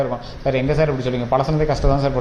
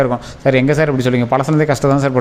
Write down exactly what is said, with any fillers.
இருக்கும். சார் எங்கே சார் இப்படி சொல்லுங்கள், பழசுலேருந்தே கஷ்டம் தான் சார்